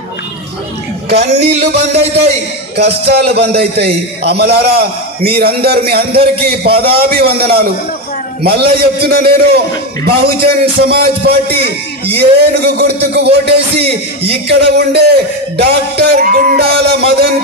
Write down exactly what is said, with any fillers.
కన్నీళ్లు బంద్ అవుతాయి, కష్టాలు బంద్ అవుతాయి. అమలారా మీరందరూ మీ అందరికీ పాదాభివందనాలు. మళ్ళా చెప్తున్నా, నేను బహుజన్ సమాజ్ పార్టీ ఏనుగు గుర్తుకు ఓటేసి ఇక్కడ ఉండే డాక్టర్ గుండాల మదన్